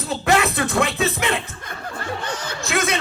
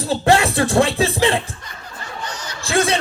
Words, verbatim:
bastards right this minute. She was in